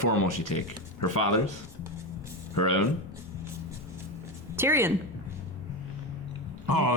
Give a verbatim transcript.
form will she take? Her father's? Her own? Tyrion. Oh,